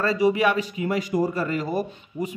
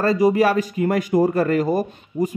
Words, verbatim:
जो भी आप स्कीमा स्टोर कर रहे हो उस